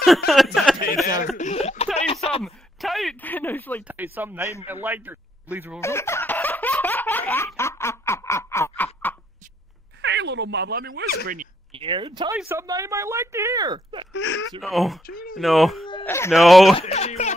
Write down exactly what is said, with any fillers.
Tell you something. Tell you, no, it's like tell you something. They ain't like their lethal. Hey, little mom, let me whisper in your ear. Tell you something I might like to hear. No, no, no.